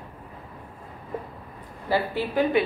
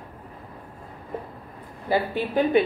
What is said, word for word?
That people will